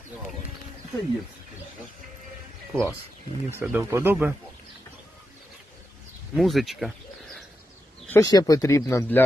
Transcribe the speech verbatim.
Це є все. Клас. Мені все до вподоби. Музичка. Що ще потрібно для